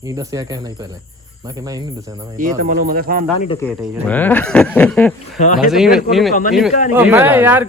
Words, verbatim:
ਇਹ ਦੱਸਿਆ ਕਹਿਣਾ ਹੀ ਪਹਿਲਾਂ ਮੈਂ ਕਿ ਮੈਂ ਇਹ ਨਹੀਂ ਦੱਸਣਾ ਮੈਂ ਇਹ ਤਾਂ ਮਤਲਬ ਮਤਲਬ ਖਾਨਦਾਨੀ ਟਕੇਟ ਹੈ ਜਿਹੜਾ ਬਸ ਇਹ ਮੈਂ ਯਾਰ